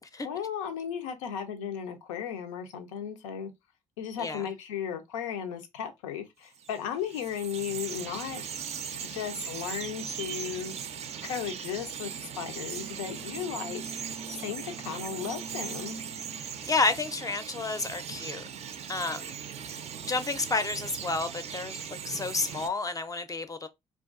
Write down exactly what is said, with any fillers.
Well, I mean, you'd have to have it in an aquarium or something, so you just have to Yeah. make sure your aquarium is cat proof. But I'm hearing you not just learn to coexist with spiders, but you like seem to kind of love them. Yeah, I think tarantulas are cute. Um, jumping spiders as well, but they're like so small and I want to be able to